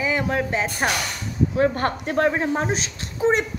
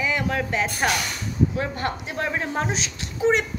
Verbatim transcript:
আমার ব্যথা। ওরা ভাবতে পারবে না মানুষ কি করে